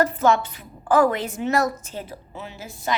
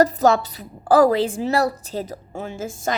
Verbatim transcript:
flip-flops always melted on the side.